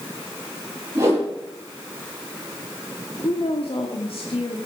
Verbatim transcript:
Who knows all the mysterious